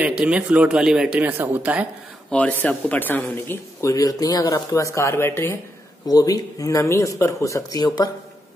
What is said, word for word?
Battery में, float वाली battery में ऐसा होता है और इससे आपको परेशान होने की कोई जरूरत नहीं है। अगर आपके पास कार बैटरी है वो भी नमी उस पर हो सकती है ऊपर।